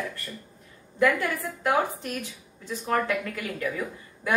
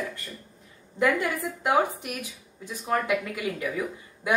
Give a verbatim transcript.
selection. Then there is a third stage which is called technical interview.